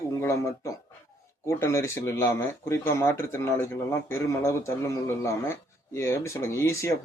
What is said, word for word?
உங்களை மட்டும் கூட்ட நெரிசல் இல்லாமல், குறிப்பாக மாற்றுத்திறனாளிகள் எல்லாம் பெருமளவு தள்ளுமுள்ளு இல்லாமல் எப்படி சொல்லுங்க ஈஸியாக